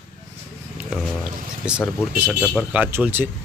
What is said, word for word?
আর pressure board pressure ডাব্বার কাজ চলছে।